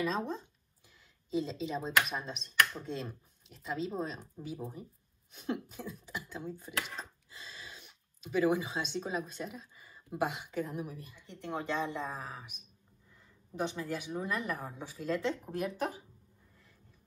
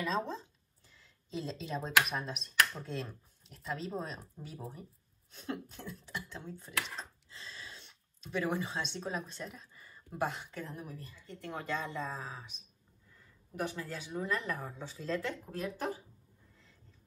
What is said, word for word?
en agua y la, y la voy pasando así, porque está vivo, vivo, ¿eh? está, está muy fresco. Pero bueno, así con la cuchara va quedando muy bien. Aquí tengo ya las dos medias lunas, la, los filetes cubiertos.